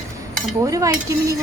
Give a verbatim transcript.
അപ്പോൾ ഒരു വൈറ്റമിൻ